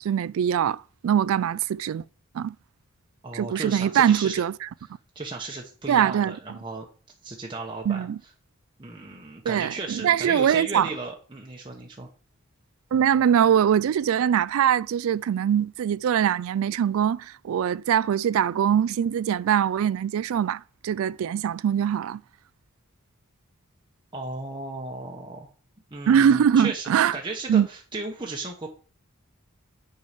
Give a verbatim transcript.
就没必要。那我干嘛辞职呢？这哦，不就是等于半途想自己试试，折返吗？就想试试不一对啊，对啊，样的，然后自己当老板。嗯，嗯，感觉对。确实，但是感觉有些阅历我也想，了。嗯，你说，你说。没有没有没有，我我就是觉得，哪怕就是可能自己做了两年没成功，我再回去打工，薪资减半，我也能接受嘛。这个点想通就好了。哦，嗯，确实，感觉这个对于物质生活